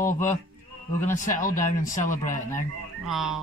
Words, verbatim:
Over. We're going to settle down and celebrate now. Aww.